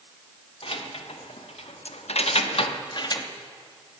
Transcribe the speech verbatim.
(no speech)